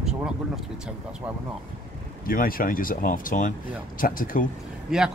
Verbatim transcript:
So we're not good enough to be tenth, that's why we're not. You made changes at half time. Yeah. Tactical? Yeah.